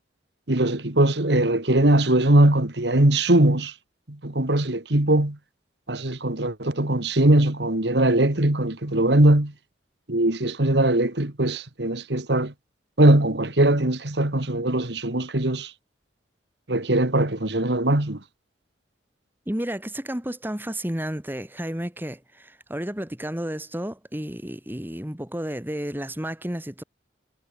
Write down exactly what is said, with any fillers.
y los equipos eh, requieren a su vez una cantidad de insumos. Tú compras el equipo, haces el contrato con Siemens o con General Electric, con el que te lo venda, y si es con General Electric, pues tienes que estar, bueno, con cualquiera tienes que estar consumiendo los insumos que ellos requieren para que funcionen las máquinas. Y mira, que este campo es tan fascinante, Jaime, que ahorita platicando de esto y, y un poco de, de las máquinas y todo,